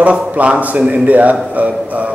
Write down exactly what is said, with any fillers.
A lot of plants in India uh, uh,